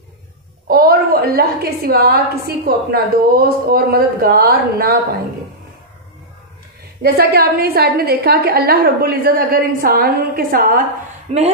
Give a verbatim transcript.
और वो अल्लाह के सिवा किसी को अपना दोस्त और मददगार ना पाएंगे। जैसा कि आपने इस आयत में देखा कि अल्लाह रब्बुल इज़्ज़त अगर इंसान के साथ